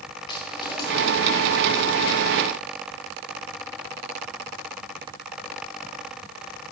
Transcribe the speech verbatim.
(no speech)